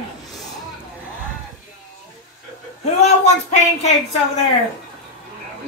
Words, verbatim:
Who else wants pancakes over there?